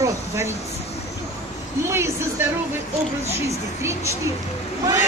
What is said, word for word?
Варится. Мы за здоровый образ жизни. Три-четыре.